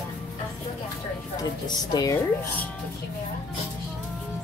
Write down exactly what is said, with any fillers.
Did the stairs.